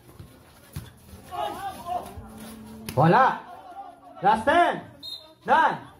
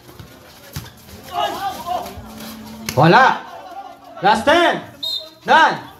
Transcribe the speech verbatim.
Wala. Last ten. Nine.